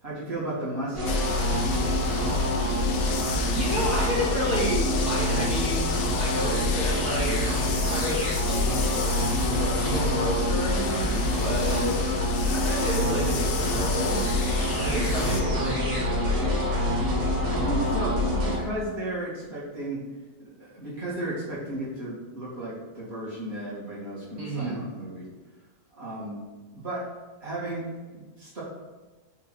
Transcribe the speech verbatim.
How'd you feel about the mustache? You know, I didn't really mind it. I mean, I know it's good, like, I really get a little but I didn't really because they're expecting, because they're expecting it to look like the version that everybody knows from the mm-hmm. silent movie. Um, but having stuck